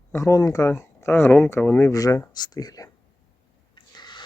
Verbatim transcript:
гронка та гронка вони вже стиглі.